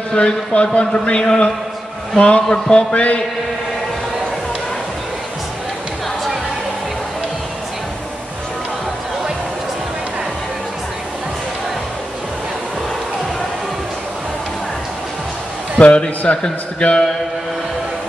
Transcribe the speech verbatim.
Through the five hundred metre mark with Poppy. thirty seconds to go.